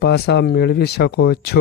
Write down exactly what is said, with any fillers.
પાસા મેળવી શકો છો।